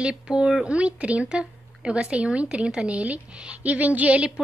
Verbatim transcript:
ele por um e trinta. Eu gastei um e trinta nele e vendi ele por